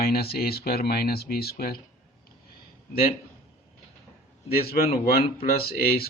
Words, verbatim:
minus a square minus b square. Then this one one plus a